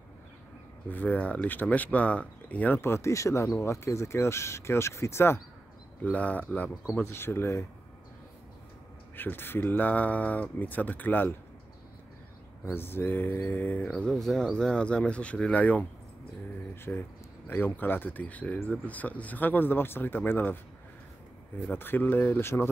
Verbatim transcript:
ולהשתמש בעניין הפרטי שלנו רק כאיזה קרש, קרש קפיצה למקום הזה של, של תפילה מצד הכלל. אז, אז זה, זה, זה, זה המסר שלי להיום, שהיום קלטתי, שזה בסך הכל זה דבר שצריך להתאמן עליו, להתחיל לשנות